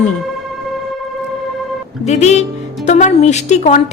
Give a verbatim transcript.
দিদি তোমার মিষ্টি কণ্ঠে